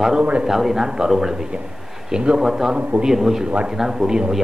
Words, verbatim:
பருவமழை தவறினால் பருவமழை பெய்யும். எங்கே பார்த்தாலும் கொடிய நோய்கள், வாட்டினால் கொடிய நோய்